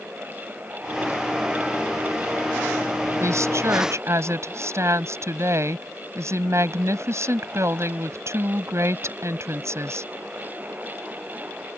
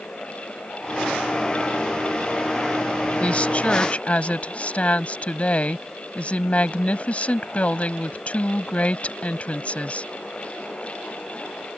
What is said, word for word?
This church, as it stands today, is a magnificent building with two great entrances.